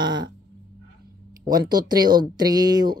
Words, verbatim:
one, two, three og three